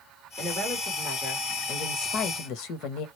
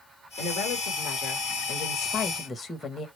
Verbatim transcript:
In a relative measure, and in spite of the souvenir